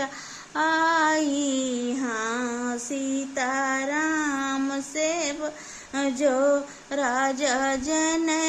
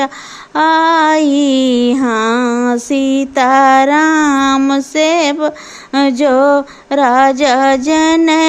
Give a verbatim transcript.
आई हाँ सीताराम से जो राजा जन